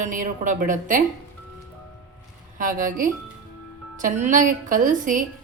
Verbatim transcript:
ನೀರು ಕೂಡ ಬಿಡುತ್ತೆ. ಹಾಗಾಗಿ ಚೆನ್ನಾಗಿ ಕಲಸಿ